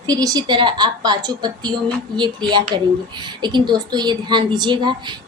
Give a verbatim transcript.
फिर इसी तरह आप पाँचों पत्तियों में ये क्रिया करेंगे। लेकिन दोस्तों ये ध्यान दीजिएगा